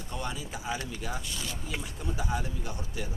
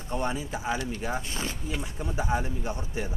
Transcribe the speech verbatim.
qawaaniinta caalamiga iyo maxkamadda caalamiga horteeda